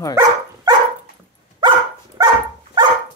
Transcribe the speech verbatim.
はい。